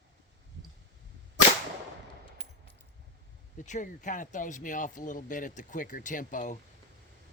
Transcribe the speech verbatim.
The trigger kind of throws me off a little bit at the quicker tempo.